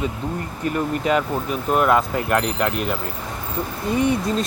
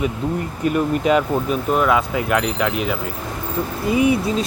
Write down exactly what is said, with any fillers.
দুই কিলোমিটার পর্যন্ত রাস্তায় গাড়ি দাঁড়িয়ে যাবে। তো এই জিনিস